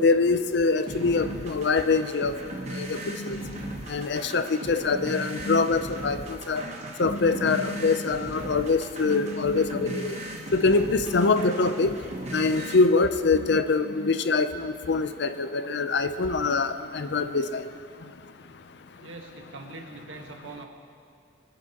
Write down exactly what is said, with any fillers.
There is uh, actually a, a wide range of megapixels and extra features are there, and drawbacks of iPhones are softwares are updates are not always uh, always available. So can you please sum up the topic uh, in few words uh, that uh, which iPhone phone is better, better iPhone or uh, Android design? Yes, it completely depends upon